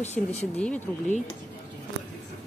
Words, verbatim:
семьдесят девять рублей.